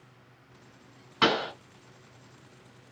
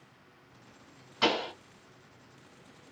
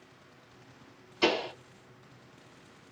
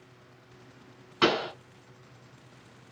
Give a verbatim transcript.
(no speech)